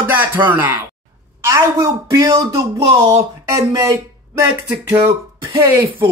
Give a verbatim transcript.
that turn out? I will build the wall and make Mexico pay for it.